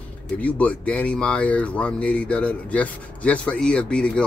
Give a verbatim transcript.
If you book Danny Myers, Rum Nitty, da, da, da, just just for E F B to get